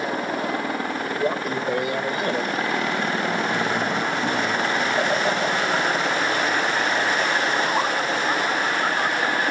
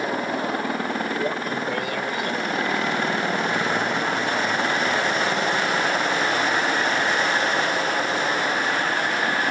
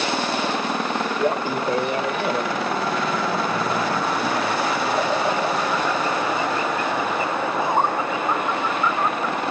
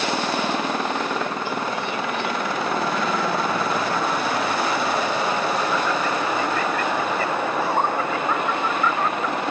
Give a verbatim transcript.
(no speech)